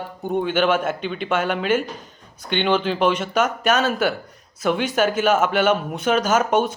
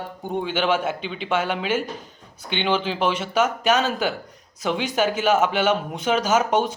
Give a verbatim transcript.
पूर्व विदर्भात ॲक्टिव्हिटी पाहायला मिळेल, स्क्रीनवर तुम्ही पाहू शकता. त्यानंतर सव्वीस तारखेला आपल्याला मुसळधार पाऊस